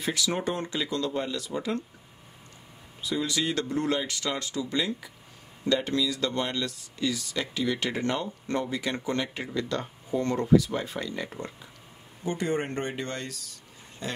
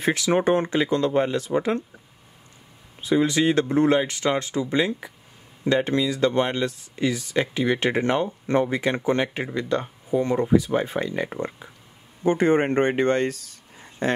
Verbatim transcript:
If it's not on, click on the wireless button. So you will see the blue light starts to blink. That means the wireless is activated now. Now we can connect it with the home or office Wi-Fi network. Go to your Android device